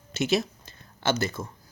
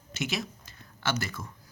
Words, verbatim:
ठीक है। अब देखो